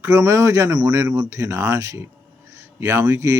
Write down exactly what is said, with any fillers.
ক্রমেও যেন মনের মধ্যে না আসে যে আমি কি